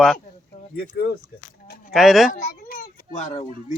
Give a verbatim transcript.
काय रे वारा उडली